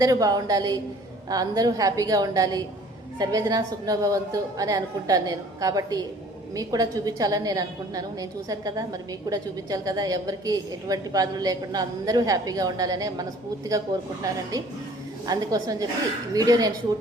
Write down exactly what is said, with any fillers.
అందరూ బాగుండాలి, అందరూ హ్యాపీగా ఉండాలి, సర్వేజన సుఖనోభవంతు అని అనుకుంటాను నేను. కాబట్టి మీకు కూడా చూపించాలని నేను అనుకుంటున్నాను. నేను చూశాను కదా, మరి మీకు కూడా చూపించాలి కదా. ఎవరికి ఎటువంటి బాధలు లేకుండా అందరూ హ్యాపీగా ఉండాలని మనస్ఫూర్తిగా కోరుకుంటున్నానండి. అందుకోసం చెప్పి వీడియో నేను షూట్